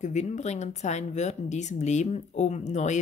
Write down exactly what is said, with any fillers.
gewinnbringend sein wird in diesem Leben, um neue